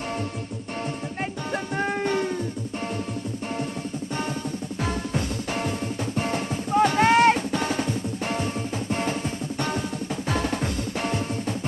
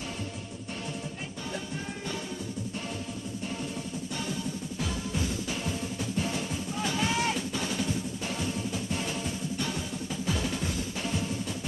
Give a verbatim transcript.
(no speech)